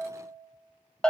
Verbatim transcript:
(no speech)